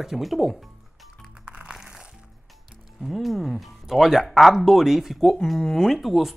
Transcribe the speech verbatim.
Aqui é muito bom. Hum, olha, adorei, ficou muito gostoso.